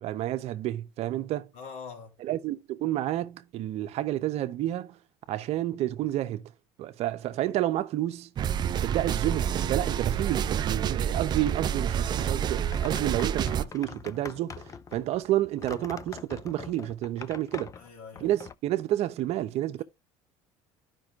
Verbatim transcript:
بقى ما يزهد به، فاهم انت؟ اه. لازم تكون معاك الحاجه اللي تزهد بيها عشان تكون زاهد. ف... ف... فانت لو معاك فلوس تدعي الزهد، انت لا، انت بخيل. انت قصدي قصدي مش قصدي قصدي لو انت مش معاك فلوس وبتدعي الزهد، فانت اصلا انت لو كان معاك فلوس كنت هتكون بخيل، مش هت... مش هتعمل كده. ايوه، في ايوه. ناس في ناس بتزهد في المال، في ناس